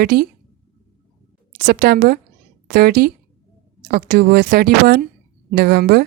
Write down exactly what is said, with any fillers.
thirty, September thirty, October thirty-one, November